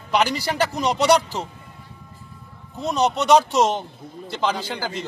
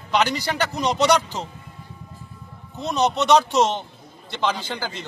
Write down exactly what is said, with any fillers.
পারমিশনটা কোন অপদার্থ কোন অপদার্থ যে পারমিশনটা দিল?